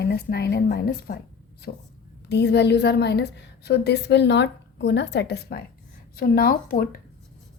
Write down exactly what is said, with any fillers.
minus nine and minus five. So these values are minus, so this will not gonna satisfy. So now put